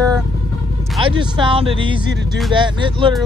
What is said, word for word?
I just found it easy to do that, and it literally